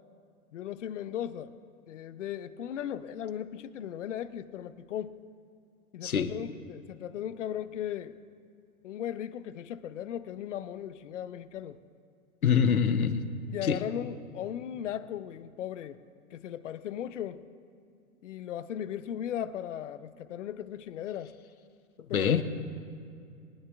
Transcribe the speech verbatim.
Yo no soy Mendoza. Es, de, es como una novela, una pinche telenovela X, pero me picó. Y se, sí. trata de un, se trata de un cabrón que... Un güey rico que se echa a perder, ¿no? Que es muy mamón, el chingado mexicano. Y agarran sí. un, a un naco, güey, un pobre, que se le parece mucho. Y lo hacen vivir su vida para rescatar una que otra chingadera. Pero, ¿Ve?